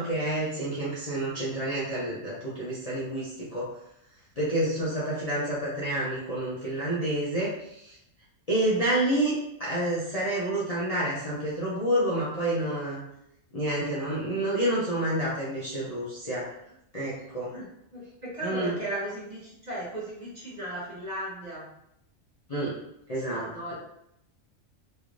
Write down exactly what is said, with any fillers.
Che Helsinki, anche se non c'entra niente dal dal punto di vista linguistico, perché sono stata fidanzata tre anni con un finlandese e da lì eh, sarei voluta andare a San Pietroburgo, ma poi non, niente, non- non- io non sono mai andata invece in Russia, ecco. Eh, Peccato Mm, perché era così vicina, cioè è così vicina alla Finlandia. mm, Chissà, no? esatto.